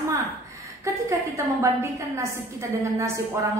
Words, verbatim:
Ketika kita membandingkan nasib kita dengan nasib orang